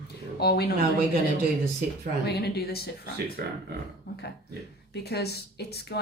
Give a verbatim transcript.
Or we No, we're going to do the sit front. We're going to do the sit front. Sit front, all right. Okay. Yeah. Because it's going